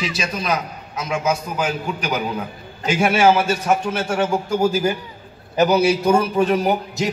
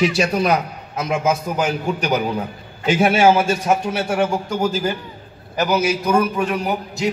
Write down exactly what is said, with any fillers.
সেই চেতনা আমরা বাস্তবায়ন করতে পারবো না। এখানে আমাদের ছাত্র নেতারা বক্তব্য দিবেন এবং এই তরুণ প্রজন্ম যে